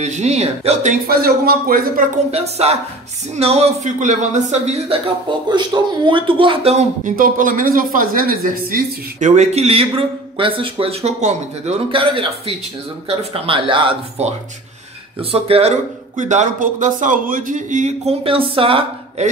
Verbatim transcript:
eu tenho que fazer alguma coisa para compensar. Senão eu fico levando essa vida e daqui a pouco eu estou muito gordão. Então, pelo menos eu fazendo exercícios, eu equilibro com essas coisas que eu como, entendeu? Eu não quero virar fitness, eu não quero ficar malhado, forte. Eu só quero cuidar um pouco da saúde e compensar